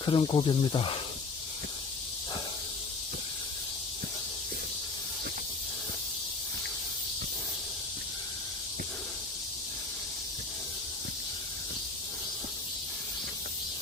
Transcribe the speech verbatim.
그런 고개입니다.